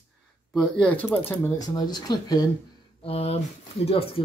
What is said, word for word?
But yeah, it took about ten minutes, and they just clip in. Um, you do have to give